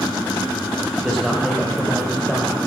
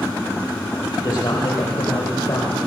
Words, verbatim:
Just like I got